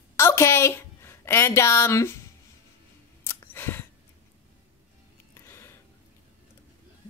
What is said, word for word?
Okay. And, um...